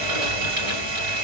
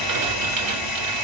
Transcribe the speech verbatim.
(no speech)